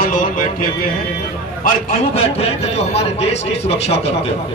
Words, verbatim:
लोग बैठे हुए हैं और क्यों बैठे हैं? जो हमारे देश की सुरक्षा करते हैं।